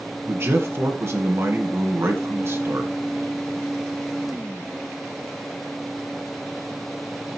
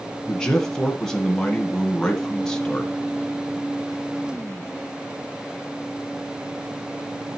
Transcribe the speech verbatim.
But Jeff Thorpe was in the mining boom right from the start.